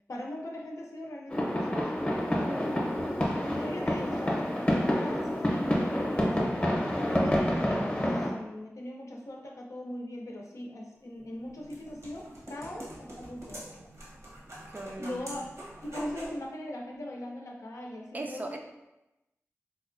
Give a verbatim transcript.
para un montón de gente ha sido realmente... He tenido mucha suerte, acá todo muy bien, pero sí, en, en muchos sitios ha sido caos. Luego, entonces, imágenes de la gente bailando en la calle. Eso,